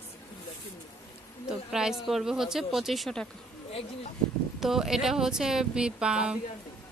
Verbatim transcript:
তো প্রাইস পড়বে হচ্ছে পঁচিশশো টাকা। তো এটা হচ্ছে